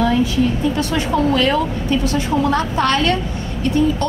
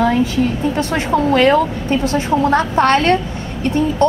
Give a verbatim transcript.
A gente tem pessoas como eu, tem pessoas como Natália e tem